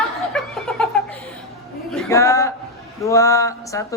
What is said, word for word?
Tiga, dua, satu.